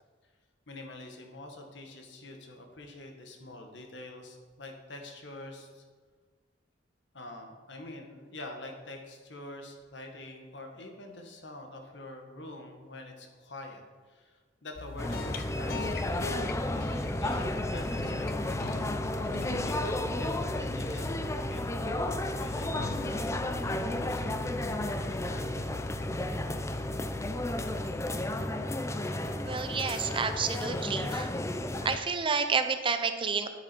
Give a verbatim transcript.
Minimalism also teaches you to appreciate the small details like textures, uh, I mean, yeah, like textures, lighting, or even the sound of your room when it's quiet. That awareness compounds over time. Even little details like placing things in a convenient location slowly add up. Well, yes, absolutely. I feel like every time I clean